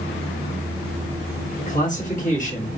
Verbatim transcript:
Classification.